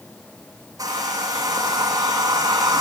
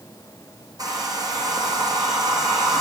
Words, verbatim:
(no speech)